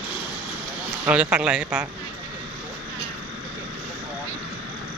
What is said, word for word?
เราจะสั่งอะไรให้ป้า